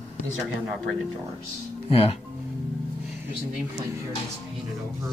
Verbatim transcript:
These are hand-operated doors. Yeah. There's a nameplate here that's painted over.